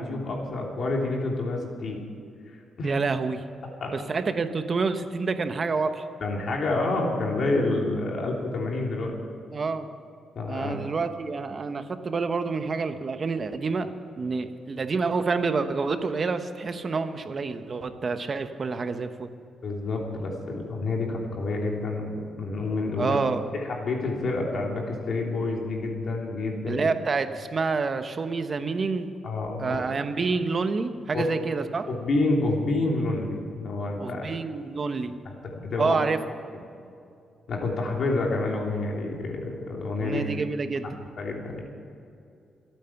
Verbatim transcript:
شوف اقصى ولا تيجي تلتمية وستين. يا لهوي، بس ساعتها كان تلتمية وستين ده كان حاجه واضحه. كان حاجه اه كان زي ال ألف وثمانين دلوقتي. اه آه، دلوقتي انا أنا خدت بالي برضو من حاجه في الاغاني القديمه، ان القديم قوي فعلا بيبقى جودته قليله، بس تحسه ان هو مش قليل، اللي هو انت شايف كل حاجه زي الفل. بالظبط، بس الاغنيه دي كانت قويه جدا. من من اه من حبيت الفرقه بتاعت باك ستريت بويز دي جدا اللي هي جدا. بتاعت اسمها show me the meaning uh, I اه am being lonely، حاجه زي كده صح؟ اوف بينج اوف بينج لونلي هو of انت being lonely. بتكتبها اه غلط. عارفها. انا كنت حافظها كمان الاغنيه دي. الاغنيه الاغنيه دي دي جميله جدا. حبيتها جدا يعني.